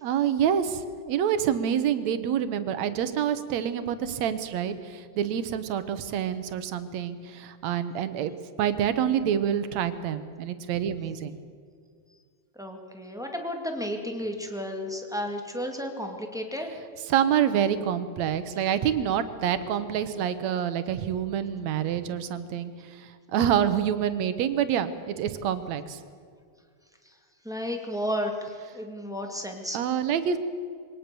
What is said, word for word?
Uh, yes, you know, it's amazing. They do remember. I just now was telling about the sense, right? They leave some sort of sense or something, and and if, by that only they will track them, and it's very amazing. Okay. What about the mating rituals? Are rituals are complicated? Some are very complex. Like I think not that complex, like a like a human marriage or something, or human mating. But yeah, it's it's complex. Like what? In what sense? Uh, like it